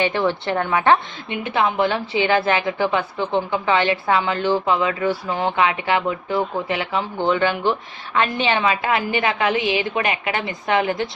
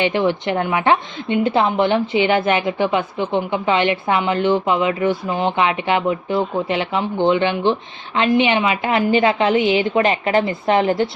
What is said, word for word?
అయితే వచ్చారనమాట. నిండు తాంబూలం, చీర, జాకెట్, పసుపు, కుంకుమ, టాయిలెట్ సామాన్లు, పౌడరు, స్నో, కాటిక, బొట్టు, తిలకం, గోల్డ్ రంగు అన్నీ అనమాట. అన్ని రకాలు ఏది కూడా ఎక్కడ మిస్ అవ్వలేదు.